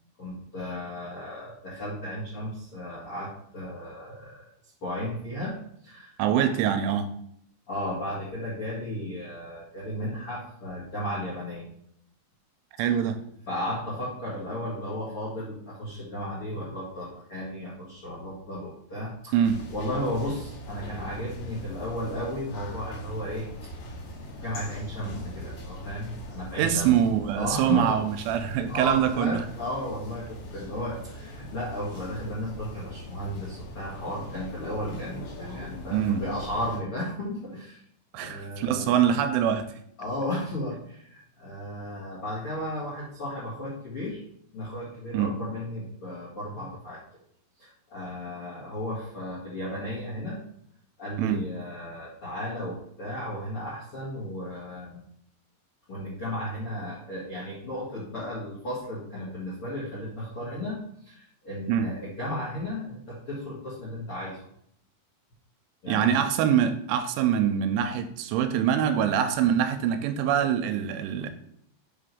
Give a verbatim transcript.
كنت آه، دخلت عين شمس، آه، قعدت آه، اسبوعين فيها. حولت يعني اه. اه بعد كده جالي آه، جالي منحة في الجامعة اليابانية. حلو ده. فقعدت افكر الاول اللي هو فاضل اخش الجامعة دي ولا افضل خاني اخش ولا افضل وبتاع. امم. والله هو بص، انا كان عاجبني في الاول قوي موضوع اللي هو ايه، جامعة عين شمس كده اللي هو فاهم انا في عين شمس. اسمه سمعة اه ومش عارف الكلام اه ده كله. فاهم اه والله كنت اللي هو لا، او ببقى داخل بقى الناس بتقول يا باشمهندس وبتاع حوار، كان في الاول كان مش كان يعني فاهم امم. بيقشعرني فاهم. بلس اه وان لحد دلوقتي. آه والله. آه بعد كده بقى واحد صاحب اخويا الكبير، من اخويا الكبير اكبر امم. مني ب- باربع دفعات كده. آه هو في في اليابانيه هنا، قال لي امم. آه تعالى وبتاع وهنا احسن و... وان الجامعه هنا آه، يعني نقطه بقى الفصل اللي كانت بالنسبه لي اللي خلتني اختار هنا، ان امم. الجامعه هنا انت بتدخل القسم اللي انت عايزه. يعني يعني احسن من احسن من من ناحية سهولة المنهج، ولا احسن من ناحية انك انت بقى ال ال ال